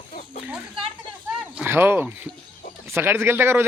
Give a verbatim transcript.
हो, सकाळीच गेलता का रोज?